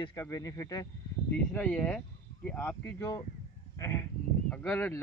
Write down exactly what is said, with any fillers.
इसका बेनिफिट है। तीसरा यह है कि आपकी जो अगर